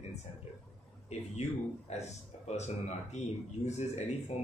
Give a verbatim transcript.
incentive. If you, as a person on our team, uses any form